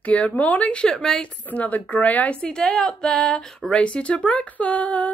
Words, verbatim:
Good morning, shipmates. It's another grey icy day out there. Race you to breakfast.